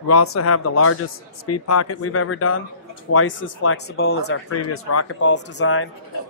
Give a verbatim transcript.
We also have the largest speed pocket we've ever done, twice as flexible as our previous rocket balls design.